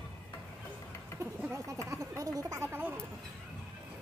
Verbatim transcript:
Pwede dito, takay pala yun.